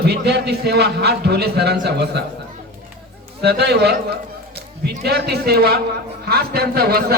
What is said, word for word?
विद्यार्थी सेवा हाच ढोले सरांचा वसा, सदैव विद्यार्थी सेवा हाच त्यांचा वसा।